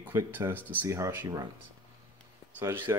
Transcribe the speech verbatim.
quick test to see how she runs. So as you see,